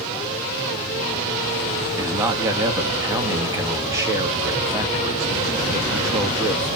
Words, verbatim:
It is not yet evident how many can only share in great factories and control drift